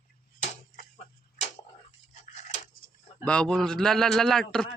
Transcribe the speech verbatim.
भाऊ बोलून ला ला ला ला